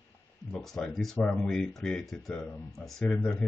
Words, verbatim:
looks like this one. We created um, a cylinder here.